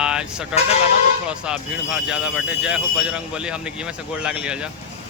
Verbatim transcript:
आज सैटरडे बना तो थोड़ा सा भीड़ भाड़ ज़्यादा बाटे। जय हो बजरंग बली, हमने कीमे से गोड़ लाग लिया जा।